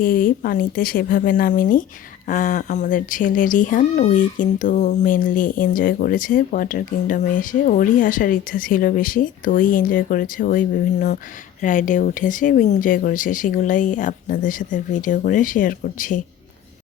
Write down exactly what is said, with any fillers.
এই পানিতে সেভাবে নামিনি। আমাদের ছেলে রিহান ওই কিন্তু মেনলি এনজয় করেছে ওয়াটার কিংডমে এসে, ওরই আসার ইচ্ছা ছিল বেশি, তো ওই এনজয় করেছে, ওই বিভিন্ন রাইডে উঠেছে এবং এনজয় করেছে, সেগুলাই আপনাদের সাথে ভিডিও করে শেয়ার করছি।